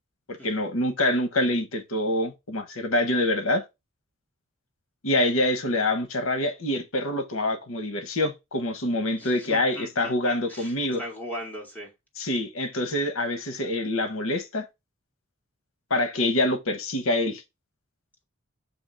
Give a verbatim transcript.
porque no, nunca, nunca le intentó como hacer daño de verdad. Y a ella eso le daba mucha rabia y el perro lo tomaba como diversión, como su momento de que, ay, está jugando conmigo. Están jugando, sí. Sí, entonces a veces eh, la molesta para que ella lo persiga a él.